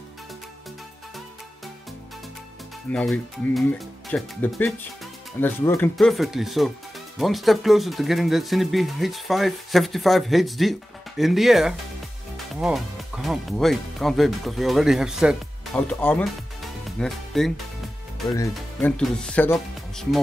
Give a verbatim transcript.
And now we check the pitch, and that's working perfectly. So one step closer to getting that Cinebeam H five seventy-five H D in the air. Oh, can't wait, can't wait, because we already have set how to arm it. Next thing, already went to the setup, small